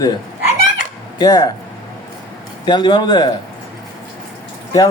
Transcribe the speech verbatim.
কে তেল দিবার মধ্যে তেল